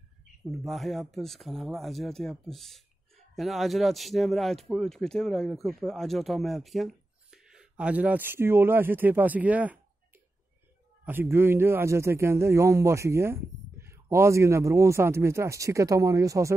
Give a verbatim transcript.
Buni baxyapmiz, qanaqa ajratyapmiz. Yana ajratishni ham bir aytib o'tib ketay, biroq ko'p ajrata olmayapti ekan. Ajratishni yo'li shu tepasiga, shu go'ngni ajratayotganda yonboshiga ozgina bir o'n santimetr chekka tomoniga solsa